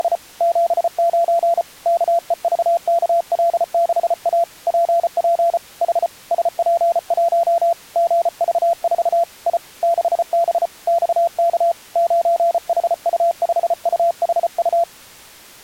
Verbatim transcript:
(no speech)